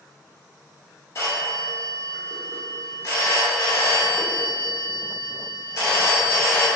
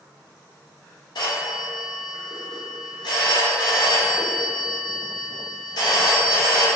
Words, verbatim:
(no speech)